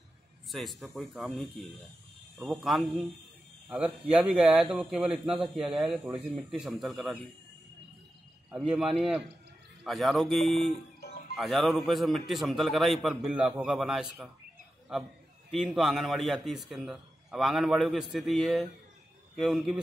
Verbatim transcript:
से इस पर कोई काम नहीं किया गया। और वो काम अगर किया भी गया है तो वो केवल इतना सा किया गया है कि थोड़ी सी मिट्टी समतल करा दी। अब ये मानिए हज़ारों की हज़ारों रुपए से मिट्टी समतल कराई पर बिल लाखों का बना इसका। अब तीन तो आंगनवाड़ी आती है इसके अंदर। अब आंगनवाड़ियों की स्थिति ये है कि उनकी भी